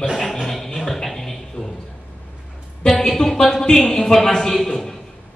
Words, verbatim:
berkat ini, ini berkat ini itu. Dan itu penting informasi itu.